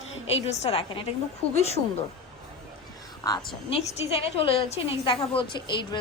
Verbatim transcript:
এই ড্রেসটা দেখেন, এটা কিন্তু খুবই সুন্দর। আচ্ছা নেক্সট ডিজাইনে চলে যাচ্ছি। নেক্সট দেখাবো হচ্ছে এই ড্রেস।